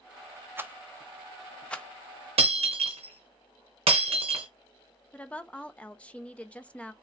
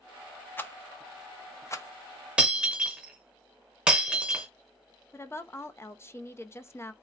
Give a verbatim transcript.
But above all else, she needed just enough